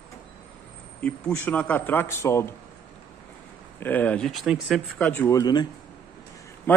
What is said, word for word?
e puxo na catraca e soldo. É, a gente tem que sempre ficar de olho, né?